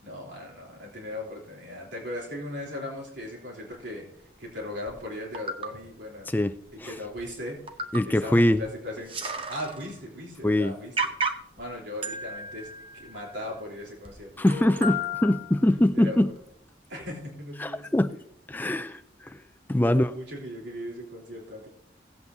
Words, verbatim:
No, mano, no, no he tenido la oportunidad. ¿Te acuerdas que alguna vez hablamos que ese concierto que, que te rogaron por ir al de Bad Bunny y bueno, Sí, y que no fuiste, y el que que estábamos en fui, clase, clase. Ah, fuiste, fuiste, ¿verdad? fui. Fuiste. Mano, yo literalmente es que mataba por ir a ese concierto. Te lo juro. No tiene sentido. Lo Mano, mucho que yo quería ir a ese concierto.